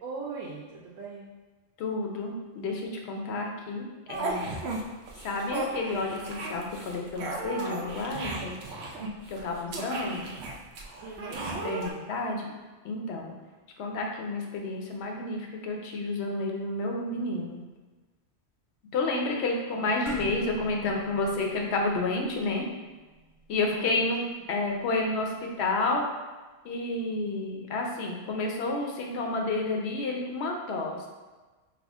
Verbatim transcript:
Oi, tudo bem? Tudo. Deixa eu te contar aqui. É, sabe aquele óleo essencial que eu falei pra você de uruguai, que eu tava usando? Da imunidade? Então, te contar aqui uma experiência magnífica que eu tive usando ele no meu menino. Tu lembra que ele ficou mais de mês, eu comentando com você que ele tava doente, né? E eu fiquei é, com ele no hospital e, assim, começou o sintoma dele ali, ele com uma tosse.